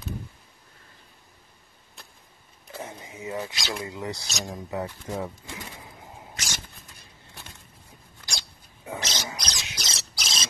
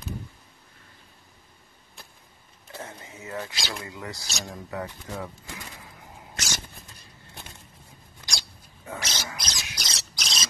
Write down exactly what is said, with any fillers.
And he actually listened and backed up. Uh,